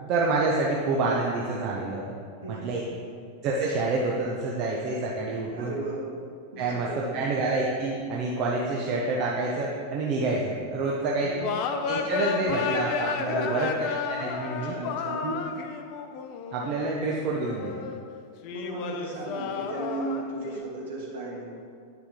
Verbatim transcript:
तर माझ्यासाठी खूप आनंदीचं झालेलं. म्हटलं जसं शाळेत होतं तसंच जायचंय सकाळी उठून. काय मस्त पॅन्ट घालायची आणि कॉलेजचे शर्ट टाकायचं आणि निघायचं. रोजचं काही वाह, वाह, टेन्शनच नाही म्हटलं आता आपल्याला वर्क मॅनेजमेंटनी तुमची ही आपल्याला ड्रेस कोड देऊन दिले. श्रीवत्सा. बघ ना तुझ्या तुझ्या स्वतःच्या स्टाईल.